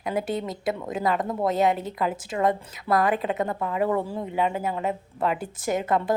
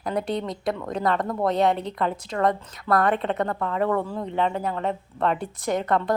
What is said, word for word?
എന്നിട്ട് ഈ മിറ്റം ഒരു നടന്നു പോയാൽ അല്ലെങ്കിൽ കളിച്ചിട്ടുള്ള മാറിക്കിടക്കുന്ന പാടുകളൊന്നും ഇല്ലാണ്ട് ഞങ്ങളെ വടിച്ച് ഒരു കമ്പ്